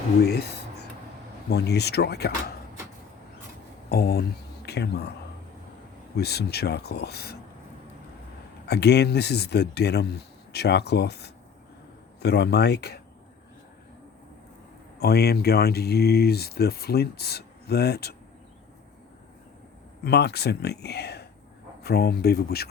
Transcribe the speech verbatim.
with my new striker on camera with some char cloth. Again, this is the denim char cloth that I make. I am going to use the flints that Mark sent me from Beaver Bush